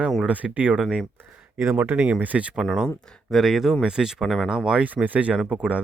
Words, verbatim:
உங்களோட சிட்டியோட நேம் இதை மட்டும் நீங்கள் மெசேஜ் பண்ணணும். வேறு எதுவும் மெசேஜ் பண்ண வேணாம். வாய்ஸ் மெசேஜ் அனுப்பக்கூடாது.